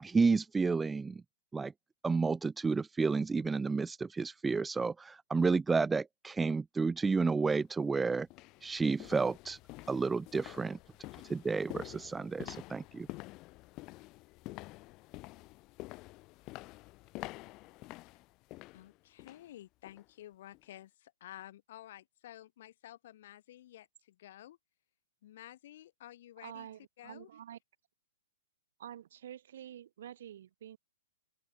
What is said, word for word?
he's feeling like a multitude of feelings, even in the midst of his fear. So I'm really glad that came through to you in a way to where she felt a little different today versus Sunday. So thank you. Okay, thank you, Ruckus. Um, all right, so myself and Mazzy yet to go. Mazzy, are you ready I, to go? I'm, I'm totally ready. Been